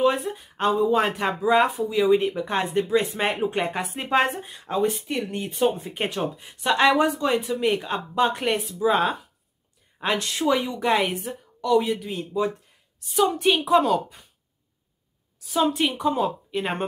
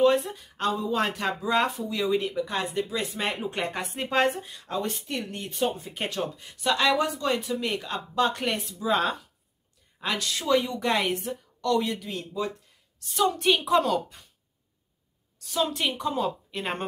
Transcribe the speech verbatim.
and we want a bra for wear with it because the breast might look like a slippers and we still need something to catch up. So I was going to make a backless bra and show you guys how you do it, but something come up. Something come up in my